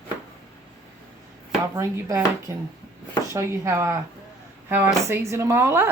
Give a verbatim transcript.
I'll bring you back and show you how I how I season them all up.